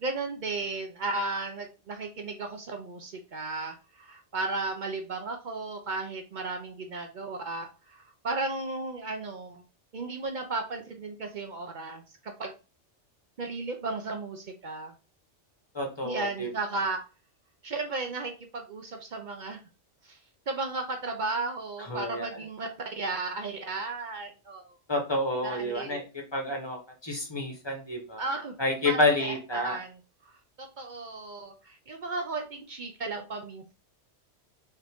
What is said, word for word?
Gano'n din, ah, nag nakikinig ako sa musika para malibang ako kahit maraming ginagawa. Parang ano, hindi mo napapansin din kasi yung oras kapag nalilibang sa musika. Totoo, 'Yan, 'di tsaka siyempre nakikipag-usap sa mga sa mga katrabaho Oo, para 'yan. maging masaya, ayan, oo. Totoo, 'di ba, Lagi nakikipag-ano ka, tsismisan, 'di ba? ah, Nakikibalita. Yan, totoo. Yung mga konting chika lang paminsan